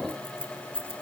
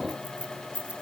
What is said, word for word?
(no speech)